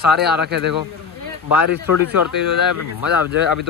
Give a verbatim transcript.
सारे आ रखे हैं। देखो बारिश थोड़ी सी और तेज हो जाए मजा आ जाए। अभी तो